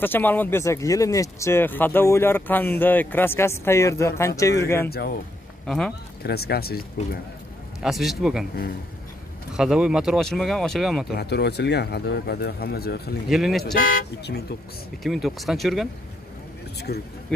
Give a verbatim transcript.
Qisqacha ma'lumot bersak, yili nechi, xadovoylar qanday, kraskasi qayerda, qancha yurgan? Javob. Aha. Kraskasi yetib bo'lgan. Asli yetib bo'lgan. Xadovoy motor ochilmagan, ochilgan motor. Motor ochilgan, xadovoy padayoq hamma joy qilingan. Yili nechi? ikki ming to'qqiz. ikki ming to'qqiz qancha yurgan? uch